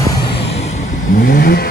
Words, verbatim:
(no speech)